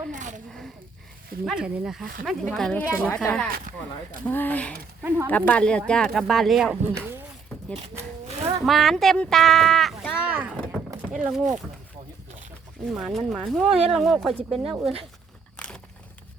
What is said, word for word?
กินนี่แค่นี้นะคะขอบคุณการรับชมนะคะกลับบ้านแล้วจ้ากลับบ้านแล้วเห็ดหมานเต็มตาจ้าเห็ดละโงกมันหมานมันหมานโอ้เห็ดละโงกคอยจะเป็นแนวอื่น